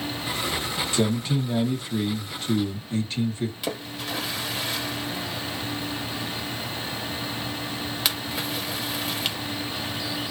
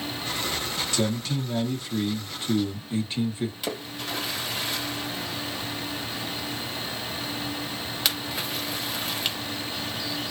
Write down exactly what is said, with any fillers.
seventeen ninety-three to eighteen fifty.